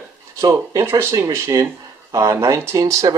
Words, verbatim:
So interesting machine, uh, nineteen seventy.